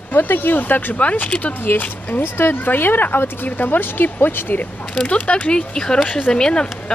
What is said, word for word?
Вот такие вот также баночки тут есть. Они стоят два евро, а вот такие вот наборчики по четыре. Но тут также есть и хорошая замена